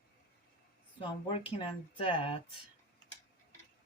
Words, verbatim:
So I'm working on that.